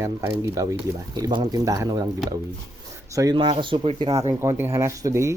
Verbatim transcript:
Meron tayong giveaway, diba? Yung ibang tindahan na walang giveaway. So yun mga ka-super team, aking konting hanas today.